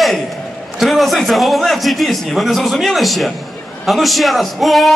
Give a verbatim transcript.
Три рази, це головне в цій пісні. Ви не зрозуміли ще? А ну ще раз.